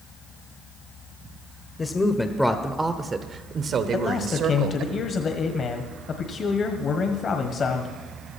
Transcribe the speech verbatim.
This movement brought them opposite, and so they At were in a circle. At last there came to the ears of the ape-man a peculiar, whirring, throbbing sound.